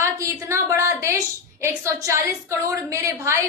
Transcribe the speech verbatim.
कि इतना बड़ा देश, एक सौ चालीस करोड़ मेरे भाई